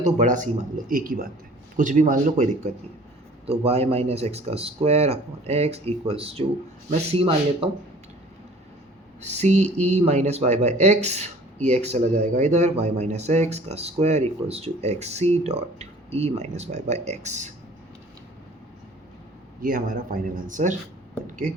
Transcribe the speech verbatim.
तो बड़ा सी मान लो, एक ही बात है, कुछ भी मान लो कोई दिक्कत नहीं। तो y माइनस एक्स का square upon x equals to, मैं c मान लेता हूँ, सी E minus Y by x, ये x चला जाएगा इधर, y माइनस एक्स का square equals to x C dot E minus Y by x. ये हमारा फाइनल आंसर बनके